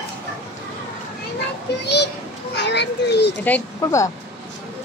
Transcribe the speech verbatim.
I want to eat. I want to eat. এটাই করবা?